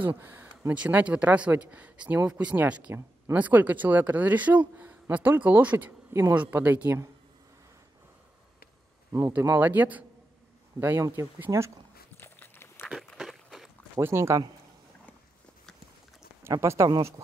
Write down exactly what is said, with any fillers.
начинать вытравливать с него вкусняшки. Насколько человек разрешил, настолько лошадь и может подойти. Ну, ты молодец. Даем тебе вкусняшку. Вкусненько. А поставь ножку.